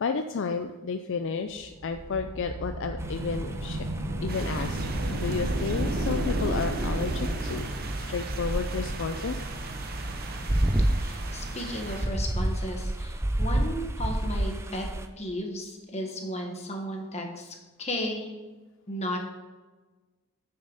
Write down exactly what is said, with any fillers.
By the time they finish, I forget what I've even sh- even asked. Do you think some people are allergic to straightforward responses? Speaking of responses, one of my pet peeves is when someone texts K, not